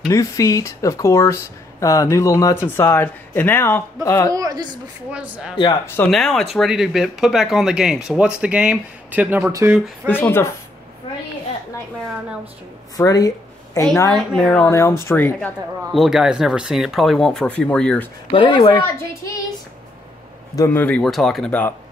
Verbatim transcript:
New feet, of course. Uh, new little nuts inside. And now... Before, uh, this is before this is after. Yeah, so now it's ready to be put back on the game. So what's the game? Tip number two. Freddy, this one's a... Freddy at Nightmare on Elm Street. Freddy... A, a Nightmare, Nightmare on Elm Street. I got that wrong. Little guy has never seen it. Probably won't for a few more years. But no, anyway, I saw it, J T's. The movie we're talking about.